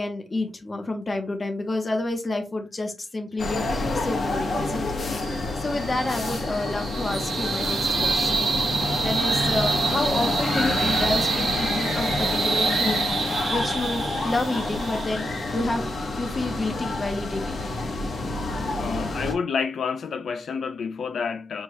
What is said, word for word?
and eat one- from time to time, because otherwise life would just simply be so boring, isn't it? So with that, I would uh, love to ask you my next question. That is, uh, how often do you indulge in eating a particular food which you love eating, but then you have you feel guilty while eating it? Uh, I would like to answer the question, but before that, uh,